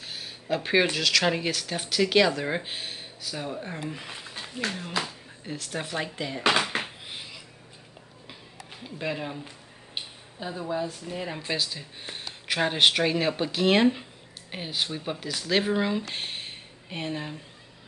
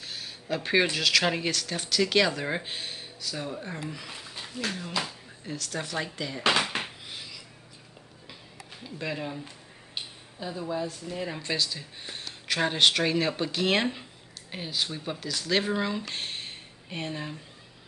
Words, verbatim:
up here just trying to get stuff together. So, um, you know, and stuff like that. But, um, otherwise than that, I'm supposed to try to straighten up again and sweep up this living room. And, um,